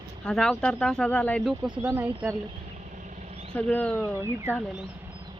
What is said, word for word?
आज अवतार तर असा झालाय, डोकं सुद्धा नाही विचारलं, सगळं हीच झालेलं आहे.